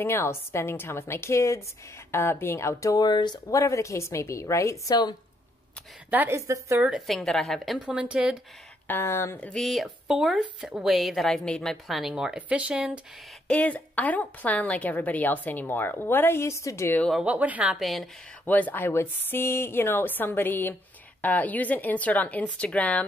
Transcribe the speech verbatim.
else, spending time with my kids, uh, being outdoors, whatever the case may be, right? So that is the third thing that I have implemented. Um, the fourth way that I've made my planning more efficient is I don't plan like everybody else anymore. What I used to do, or what would happen, was I would see, you know, somebody uh, use an insert on Instagram